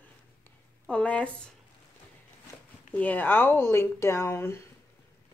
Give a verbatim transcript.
or less. Yeah, I'll link down